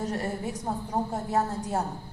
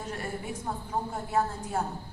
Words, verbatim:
veiksmo trunka vieną dieną.